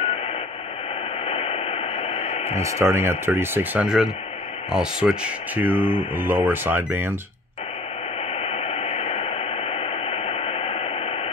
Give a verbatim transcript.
And starting at thirty-six hundred, I'll switch to lower sideband.